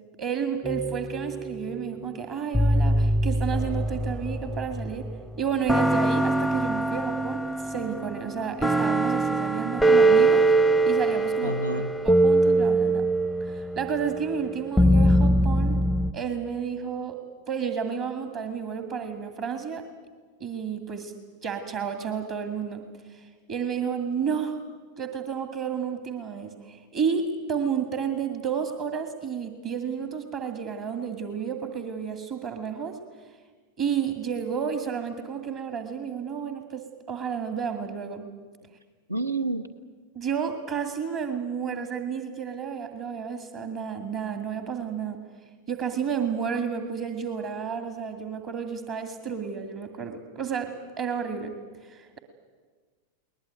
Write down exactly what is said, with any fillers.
Él, él fue el que me escribió y me dijo como que, ay, hola, ¿qué están haciendo tú y tu amiga para salir? Y bueno, y desde ahí hasta que yo me fui a Japón, seguí con él, o sea, estábamos así saliendo como amigos y salíamos como o juntos, bla, bla, bla. La cosa es que mi último día de Japón, él me dijo, pues yo ya me iba a montar en mi vuelo para irme a Francia y pues ya, chao, chao todo el mundo. Y él me dijo, no, yo te tengo que ver una última vez. Y tomó un tren de dos horas y diez minutos para llegar a donde yo vivía, porque yo vivía súper lejos. Y llegó y solamente como que me abrazó y me dijo, no, bueno, pues ojalá nos veamos luego. Mm. Yo casi me muero, o sea, ni siquiera le había, lo había besado, nada, nada, no había pasado nada. Yo casi me muero, yo me puse a llorar, o sea, yo me acuerdo, yo estaba destruida, yo me acuerdo, o sea, era horrible.